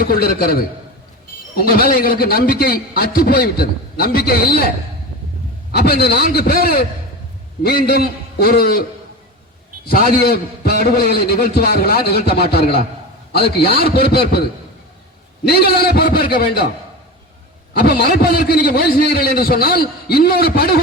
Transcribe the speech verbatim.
கொண்டிருக்கிறது. உங்க மேல எங்களுக்கு நம்பிக்கை அற்று போய்விட்டது, நம்பிக்கை இல்லை. அப்ப இந்த நான்கு பேர் மீண்டும் ஒரு சாதிய படுகொலைகளை நிகழ்த்துவார்களா, நிகழ்த்த மாட்டார்களா? அதுக்கு யார் பொறுப்பேற்பது? நீங்கள் தானே பொறுப்பேற்க வேண்டும். அப்ப மறைப்பதற்கு நீங்க முயற்சி செய்கிறீர்கள் என்று சொன்னால் இன்னொரு படுகொலை